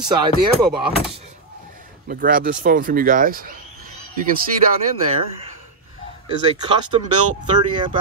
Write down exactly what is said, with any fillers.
inside the ammo box. I'm gonna grab this phone from you guys. You can see down in there is a custom built thirty amp